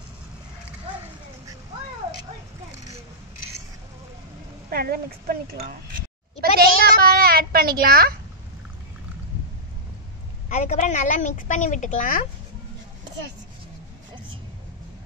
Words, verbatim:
நல்லா மிக்ஸ் பண்ணிக்கலாம். இப்போ தேங்காய் பால் ஆட் பண்ணிக்கலாம். அதுக்கப்புறம் நல்லா மிக்ஸ் பண்ணி விட்டுக்கலாம்.